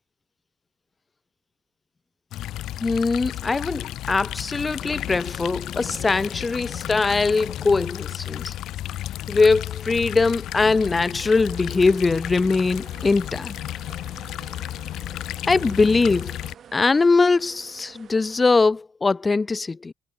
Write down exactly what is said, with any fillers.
Hmm, I would absolutely prefer a sanctuary style coexistence where freedom and natural behavior remain intact. I believe animals deserve authenticity,